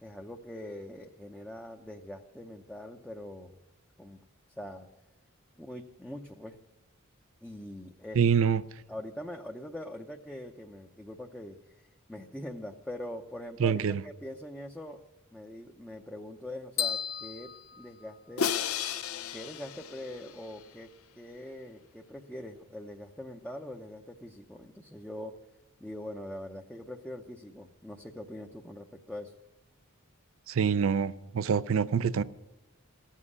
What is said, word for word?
es algo que genera desgaste mental, pero, con- o sea, muy, mucho, pues. Y Sí, este, no, ahorita, me, ahorita, te- ahorita que, que me, disculpa que me extienda, pero por ejemplo, ahorita tranquilo. que pienso en eso, me, di- me pregunto es, o sea, ¿qué desgaste, qué desgaste pre- o qué, qué, qué prefieres, el desgaste mental o el desgaste físico? Entonces yo digo, bueno, la verdad es que yo prefiero el físico. No sé qué opinas tú con respecto a eso. Sí, no, o sea, opino completamente.